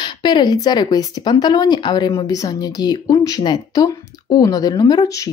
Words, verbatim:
Per realizzare questi pantaloni avremo bisogno di uncinetto, uno del numero cinque